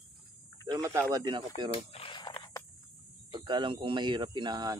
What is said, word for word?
Pero matawad din ako, pero pagka alam kong mahirap, hinahanap.